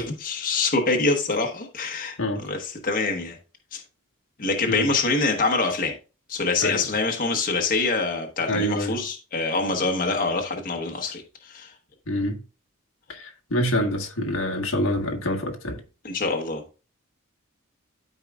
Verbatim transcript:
شويه الصراحه. مم. بس تمام يعني. لكن باقيين مم. مشهورين ان اتعملوا افلام ثلاثيه، ايوه. اسمها اسمهم الثلاثيه بتاعت نجيب ايوه ايوه. محفوظ. آه، هم زود مداح اولاد حارتنا وبين القصرين. مم. ماشي يا هندسة، ان شاء الله نبقى نكمل في وقت تاني. ان شاء الله.